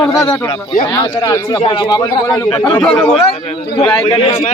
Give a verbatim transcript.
एक